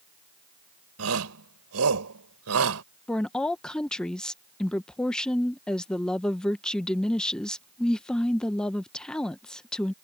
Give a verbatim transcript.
For in all countries, in proportion as the love of virtue diminishes, we find the love of talents to